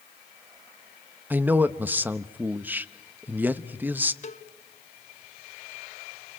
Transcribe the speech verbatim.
I know it must sound foolish, and yet it is.